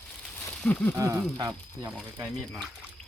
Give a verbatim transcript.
อ่าครับขยับออกไกลๆมีดหน่อย